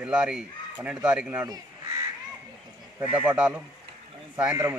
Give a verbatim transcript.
తెల్లారి పన్నెండు తారీఖు నాడు పెద్ద పటాలు, సాయంత్రం